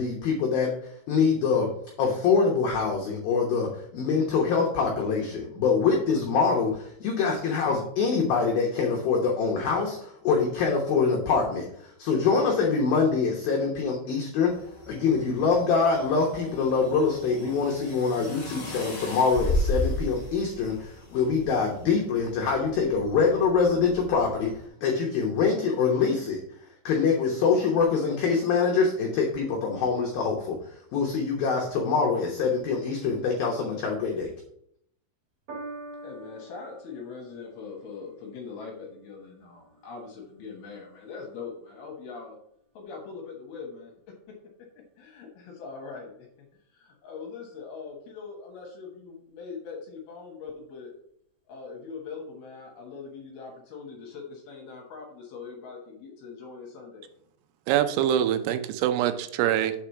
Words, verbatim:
the people that need the affordable housing or the mental health population. But with this model, you guys can house anybody that can't afford their own house or they can't afford an apartment. So join us every Monday at seven p m Eastern. Again, if you love God, love people, and love real estate, we want to see you on our YouTube channel tomorrow at seven p m Eastern, where we dive deeper into how you take a regular residential property that you can rent it or lease it, connect with social workers and case managers, and take people from homeless to hopeful. We'll see you guys tomorrow at seven p m Eastern. Thank y'all so much. Have a great day. Hey man, shout out to your resident for for, for getting the life back together and um, obviously for getting married, man. That's dope, man. I hope y'all hope y'all pull up at the wedding, man. That's all right. All right, well listen, uh, Keto, I'm not sure if you made it back to your phone, brother, but uh, if you're available, man, I'd love to give you the opportunity to shut this thing down properly so everybody can get to enjoy it Sunday. Absolutely. Thank you so much, Trey.